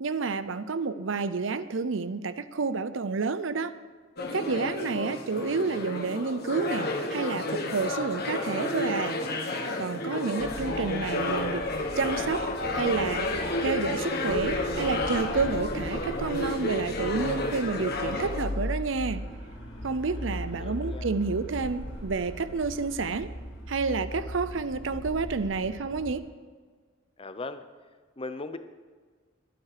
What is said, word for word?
Nhưng mà vẫn có một vài dự án thử nghiệm tại các khu bảo tồn lớn nữa đó. Các dự án này á, chủ yếu là dùng để nghiên cứu này hay là phục hồi số lượng cá thể thôi à. Còn có những cái chương trình này là được chăm sóc hay là theo dõi sức khỏe hay là chờ cơ hội thả các con non về lại tự nhiên khi mà điều kiện thích hợp nữa đó nha. Không biết là bạn có muốn tìm hiểu thêm về cách nuôi sinh sản hay là các khó khăn ở trong cái quá trình này không á nhỉ? À vâng, mình muốn biết